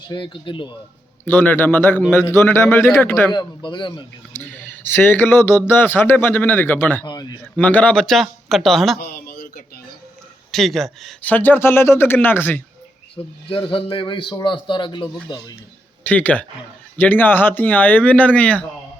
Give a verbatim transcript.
ਛੇ ਕਿਲੋ ਆ ਦੋਨੇ ਟਾਈਮਾਂ ਦਾ ਮਿਲ ਦੋਨੇ ਟਾਈਮ ਮਿਲ ਜੇ ਕਿ ਇੱਕ ਟਾਈਮ ਵਧੀਆ ਮਿਲ ਗਿਆ ਦੋਨੇ ਟਾਈਮ ਛੇ ਕਿਲੋ ਦੁੱਧ ਆ ਸਾਢੇ ਪੰਜ ਮਹੀਨੇ ਦੀ ਗੱਭਣ ਹੈ ਹਾਂ ਜੀ ਮੰਗਰਾ ਬੱਚਾ ਕੱਟਾ ਹਨਾ ਹਾਂ ਮਗਰ ਕੱਟਾ ਦਾ ਠੀਕ ਹੈ ਸੱਜਰ ਥੱਲੇ ਦੁੱਧ ਕਿੰਨਾ ਕੁ ਸੀ ਸੱਜਰ ਥੱਲੇ ਬਈ ਸੋਲਾਂ ਸਤਾਰਾਂ ਕਿਲੋ ਦੁੱਧ ਆ ਬਈ ਠੀਕ ਹੈ ਜਿਹੜੀਆਂ ਆਹ ਧੀਆਂ ਇਹ ਵੀ ਇਹਨਾਂ ਦੀਆਂ ਹਾਂ